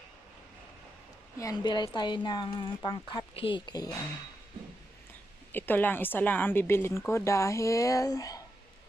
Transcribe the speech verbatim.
Yan, bilay tayo ng pang cupcake. Ayan. Ito lang, isa lang ang bibilin ko dahil